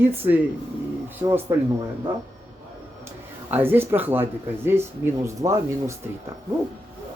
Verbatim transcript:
и все остальное, да. А здесь прохладненько, здесь минус два, минус три. Так, ну,